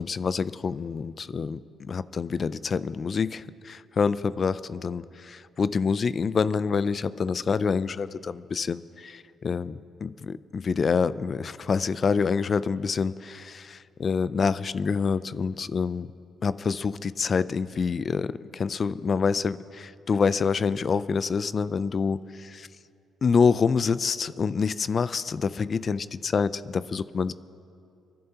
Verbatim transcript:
'n bisschen Wasser getrunken und, ähm, habe dann wieder die Zeit mit Musik hören verbracht und dann wurde die Musik irgendwann langweilig, habe dann das Radio eingeschaltet, habe 'n bisschen, ähm, W WDR quasi Radio eingeschaltet und 'n bisschen, äh, Nachrichten gehört und, ähm, habe versucht, die Zeit irgendwie äh, kennst du man weiß ja du weißt ja wahrscheinlich auch, wie das ist, ne, wenn du nur rumsitzt und nichts machst, da vergeht ja nicht die Zeit. Da versucht man